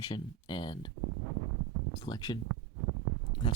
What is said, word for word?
and selection.